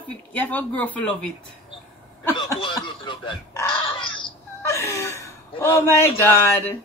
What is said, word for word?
You have to grow for love it. Oh my God.